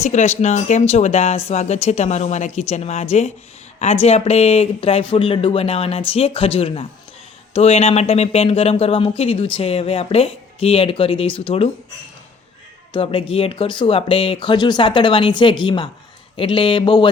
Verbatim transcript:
શ્રી કૃષ્ણ, કેમ છો બધા? સ્વાગત છે તમારું મારા કિચનમાં। આજે આજે આપણે ડ્રાયફ્રૂટ લડ્ડુ બનાવવાના છીએ ખજૂરના। તો એના માટે મેં પેન ગરમ કરવા મૂકી દીધું છે। હવે આપણે ઘી એડ કરી દઈશું થોડું। તો આપણે ઘી એડ કરશું। આપણે ખજૂર સાતડવાની છે ઘીમાં, એટલે બહુ